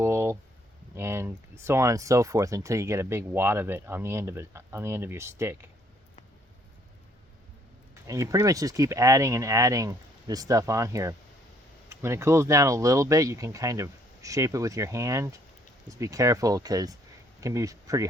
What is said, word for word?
and so on and so forth until you get a big wad of it on the end of it on the end of your stick. And you pretty much just keep adding and adding this stuff on here. When it cools down a little bit, you can kind of shape it with your hand. Just be careful because it can be pretty